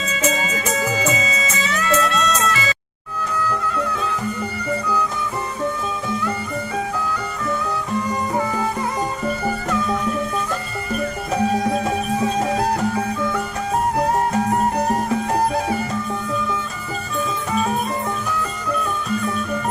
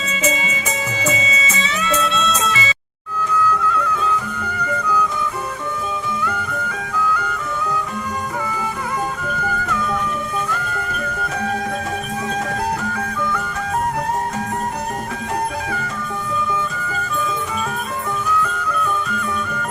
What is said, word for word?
(no speech)